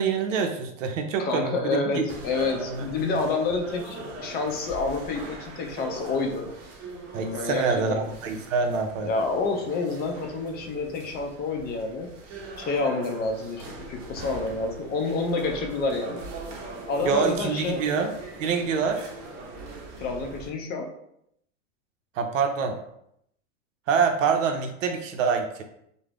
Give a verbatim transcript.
Yenildi üst üste. Çok Kanka garip. evet, Bir- evet. Bir de, bir de adamların tek şansı, Avrupa'ya gitmek için tek şansı oydu. Ay, gitseler de gitseler ne yapar? Ya olsun, en azından katılmak için de tek şansı oydu yani. Şey almaları lazım, işte Türk Kupası almaları lazım. Onu, onu da kaçırdılar yani. Yo, Adamlar ikinci işte, gidiyor. Bire gidiyorlar. Trabzon kaçıncı şu an? Ha pardon. Ha pardon, ligde bir kişi daha gidecek.